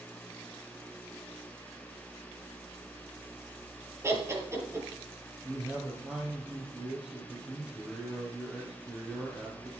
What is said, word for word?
You have a time to this at the interior of your exterior after